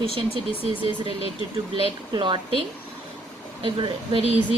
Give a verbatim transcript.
deficiency disease is related to blood clotting. Very easy